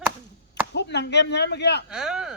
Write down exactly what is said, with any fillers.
ทุบหนังเอ็มใช่ไหมเมื่อกี้เออ